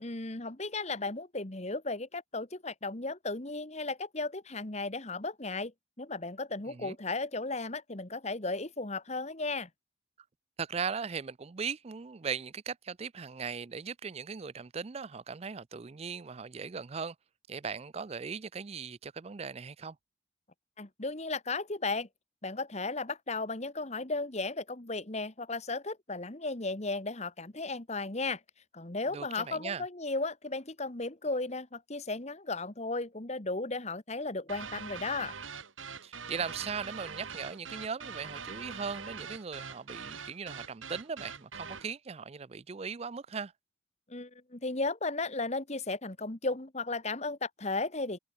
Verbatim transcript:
Ừm, hổng biết á là bạn muốn tìm hiểu về cái cách tổ chức hoạt động nhóm tự nhiên hay là cách giao tiếp hàng ngày để họ bớt ngại? Nếu mà bạn có tình huống cụ Ừm thể ở chỗ làm á, thì mình có thể gợi ý phù hợp hơn á nha. Thật ra đó thì mình cũng biết, ưm, về những cái cách giao tiếp hàng ngày để giúp cho những cái người trầm tính đó, họ cảm thấy họ tự nhiên và họ dễ gần hơn. Vậy bạn có gợi ý cho cái gì cho cái vấn đề này hay không? À, đương nhiên là có chứ bạn. Bạn có thể là bắt đầu bằng những câu hỏi đơn giản về công việc nè, hoặc là sở thích và lắng nghe nhẹ nhàng để họ cảm thấy an toàn nha. Còn nếu mà Được nha họ bạn không muốn nha. nói nhiều á, thì bạn chỉ cần mỉm cười nè, hoặc chia sẻ ngắn gọn thôi, cũng đã đủ để họ thấy là được quan tâm rồi đó. Vậy làm sao để mà mình nhắc nhở những cái nhóm như vậy họ chú ý hơn đến những cái người họ bị, kiểu như là, họ trầm tính đó bạn, mà không có khiến cho họ như là bị chú ý quá mức ha? Ừm, thì nhóm mình á, là nên chia sẻ thành công chung hoặc là cảm ơn tập thể thay vì